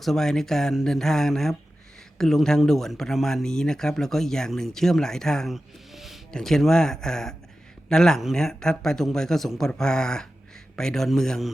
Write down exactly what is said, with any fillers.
สบายในการเดินทางนะครับคือลงทางด่วนประมาณนี้นะครับแล้วก็อีกอย่างหนึ่งเชื่อมหลายทางอย่างเช่นว่าด้านหลังเนี่ยถ้าไปตรงไปก็สงประภาไปดอนเมือง